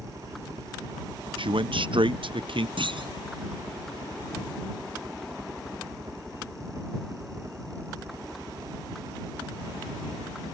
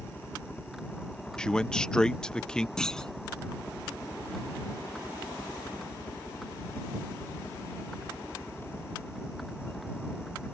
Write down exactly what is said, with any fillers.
She went straight to the king.